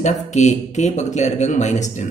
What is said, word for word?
of k, k பக்கத்துல இருக்காங்க minus ten.